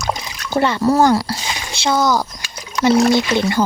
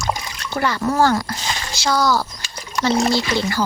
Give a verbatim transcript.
กุหลาบม่วงชอบมันมีกลิ่นหอม